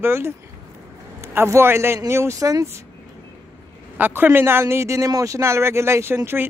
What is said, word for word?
A violent nuisance, a criminal needing emotional regulation treatment.